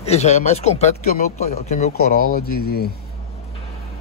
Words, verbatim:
Ele já é mais completo que o meu Toyota, que o meu Corolla de...